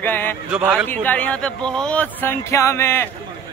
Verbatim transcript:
गए हैं जो आखिरकार यहाँ पे बहुत संख्या में